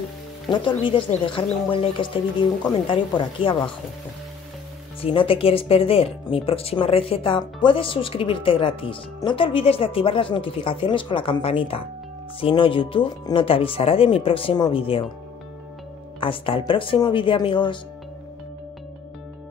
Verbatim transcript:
No te olvides de dejarme un buen like a este vídeo y un comentario por aquí abajo. Si no te quieres perder mi próxima receta, puedes suscribirte gratis. No te olvides de activar las notificaciones con la campanita. Si no, YouTube no te avisará de mi próximo vídeo. Hasta el próximo vídeo, amigos.